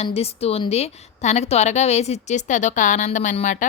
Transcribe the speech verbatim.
అందిస్తూ ఉంది. తనకు త్వరగా వేసి ఇచ్చేస్తే అదొక ఆనందం అనమాట.